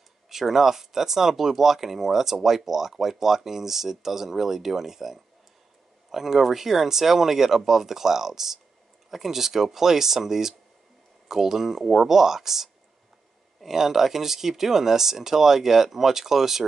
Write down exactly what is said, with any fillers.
Sure enough, that's not a blue block anymore, that's a white block. White block means it doesn't really do anything. I can go over here and say I want to get above the clouds. I can just go place some of these golden ore blocks. And I can just keep doing this until I get much closer